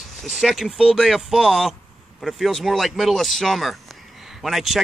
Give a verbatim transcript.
It's the second full day of fall, but it feels more like middle of summer when I check